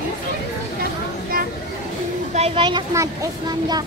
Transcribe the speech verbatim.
Bei Weihnachtsmann ist man ja